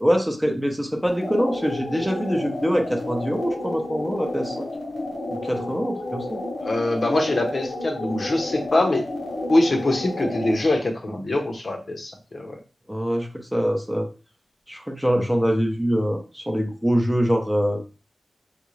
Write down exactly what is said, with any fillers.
Ouais, ce serait mais ce serait pas déconnant parce que j'ai déjà vu des jeux vidéo à quatre-vingt-dix euros, je crois, maintenant, non, la P S cinq. Ou quatre-vingts, un truc comme ça. Euh, bah, moi, j'ai la P S quatre, donc je sais pas, mais oui, c'est possible que tu aies des jeux à quatre-vingt-dix euros sur la P S cinq. Euh, ouais. Ouais, je crois que ça, ça... Je crois que j'en j'en avais vu euh, sur les gros jeux, genre. euh,